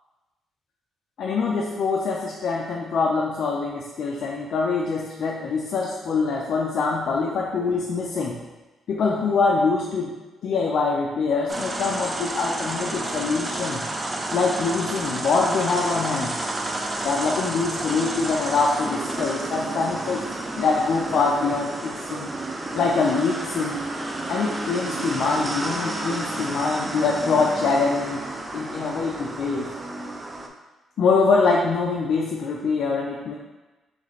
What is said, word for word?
And you know, this course has strengthened problem solving skills and encourages resourcefulness. For example, if a tool is missing, people who are used to D I Y repairs may come up with alternative solutions like using what they have on hand. Developing these creative and adaptive skills has benefits that go far beyond fixing, like a leak in, and it trains the mind, you know, it trains the mind to approach challenge in, in a way to face. Moreover, like knowing basic repair, and it